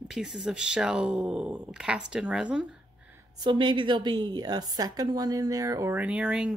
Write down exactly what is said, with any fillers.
pieces of shell cast in resin. So maybe there'll be a second one in there, or an earring